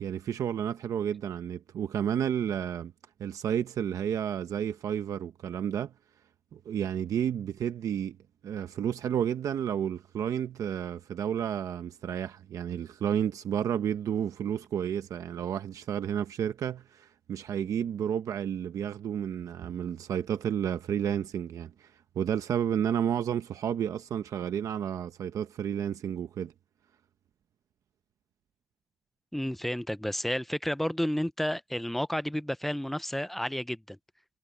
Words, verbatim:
يعني في شغلانات حلوة جدا على النت، وكمان ال السايتس اللي هي زي فايفر والكلام ده، يعني دي بتدي آه، فلوس حلوة جدا لو الكلاينت آه، في دولة مستريحة. يعني الكلاينتس بره بيدوا فلوس كويسة، يعني لو واحد اشتغل هنا في شركة مش هيجيب بربع اللي بياخده من آه، من سايتات الفريلانسنج يعني. وده لسبب ان انا معظم صحابي اصلا شغالين على سايتات فريلانسنج وكده. امم فهمتك. بس هي الفكرة برضو ان انت المواقع دي بيبقى فيها المنافسة عالية جدا،